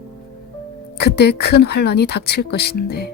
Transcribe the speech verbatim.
그때 큰 환란이 닥칠 것인데